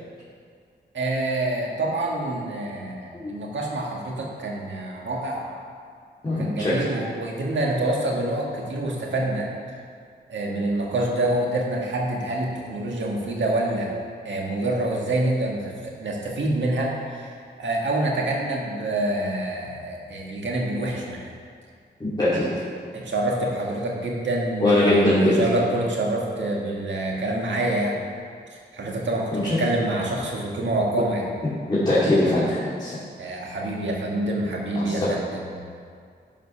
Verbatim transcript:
آه طبعا، آه النقاش مع حضرتك كان آه، رائع وكان جميل، متشكر. وقدرنا نتوصل لنقط كتير واستفدنا آه، من النقاش ده، وقدرنا نحدد هل التكنولوجيا مفيدة ولا آه، مضرة، وازاي نقدر نستف- نستفيد منها آه، او نتجنب آه، الجانب الوحش منها. بالتأكيد. اتشرفت بحضرتك جدا، وأنا و- جدا وان شاء الله جدا. تكون اتشرفت بالكلام معايا يعني. حضرتك طبعا كنت بتتكلم متشكر. مع شخص ذو قيمة وقامة يعني. بالتأكيد يا فندم. آه، حبيبي يا فندم، مع حبيبي يا السلامة. فندم.